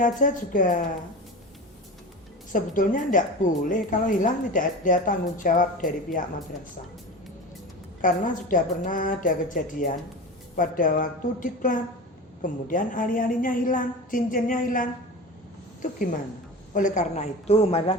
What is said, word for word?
Saya juga sebetulnya tidak boleh, kalau hilang tidak ada tanggung jawab dari pihak madrasah. Karena sudah pernah ada kejadian pada waktu diklat, kemudian ali-alinya hilang, cincinnya hilang. Itu gimana? Oleh karena itu, mari